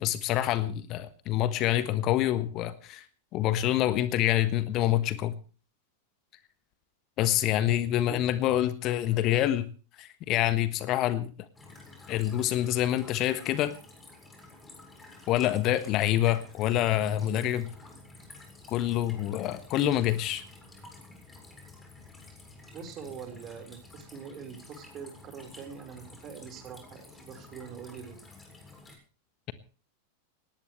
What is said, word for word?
بس بصراحة ال- الماتش يعني كان قوي و- وبرشلونة وإنتر يعني الاتنين قدموا ماتش قوي. بس يعني بما إنك بقى قلت الريال، يعني بصراحة ال- الموسم ده زي ما أنت شايف كده، ولا أداء لعيبة ولا مدرب، كله كله ما جاش. بص، هو ال- الفوز الفوز كده يتكرر تاني، انا متفائل الصراحه برشلونه والليفر.